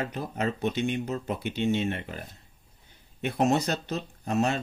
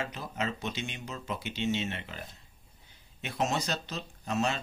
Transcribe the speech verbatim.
আৰু প্ৰতিবিম্বৰ প্ৰকৃতি নিৰ্ণয় কৰা। এই সমস্যাটোত আমাৰ